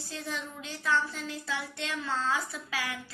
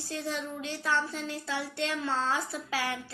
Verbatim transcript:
से जरूरी काम से निकलते हैं मास्क पहनते